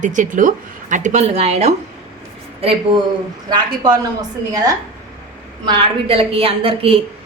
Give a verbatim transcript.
అట్టి చెట్లు అట్టి పండ్లు కాయడం. రేపు రాఖీ పౌర్ణమి వస్తుంది కదా, మా ఆడబిడ్డలకి అందరికీ